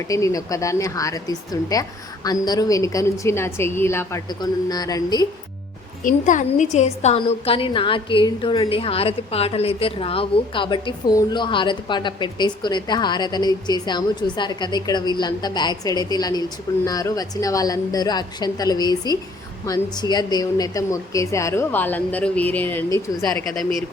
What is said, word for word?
అంటే నేను ఒక్కదాన్నే హారతిస్తుంటే అందరూ వెనుక నుంచి నా చెయ్యి ఇలా పట్టుకొని ఉన్నారండి. ఇంత అన్నీ చేస్తాను కానీ నాకేంటోనండి హారతి పాటలు అయితే రావు. కాబట్టి ఫోన్లో హారతి పాట పెట్టేసుకుని అయితే హారతి అనేది ఇచ్చేసాము. చూసారు కదా ఇక్కడ వీళ్ళంతా బ్యాక్ సైడ్ అయితే ఇలా నిల్చుకున్నారు. వచ్చిన వాళ్ళందరూ అక్షంతలు వేసి మంచిగా దేవుణ్ణి అయితే మొక్కేశారు. వాళ్ళందరూ వీరేనండి. చూసారు కదా మీరు.